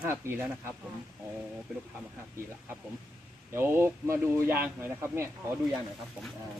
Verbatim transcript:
ห้าปีแล้วนะครับผมอ๋อเป็นลูกค้ามาห้าปีแล้วครับผมเดี๋ยวมาดูยางหน่อยนะครับแม่ขอดูยางหน่อยครับผมอ่า